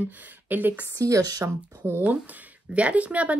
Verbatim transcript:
Elixier Shampoo. Werde ich mir aber